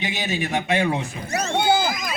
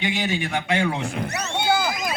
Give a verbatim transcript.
You're getting it up by a lotion.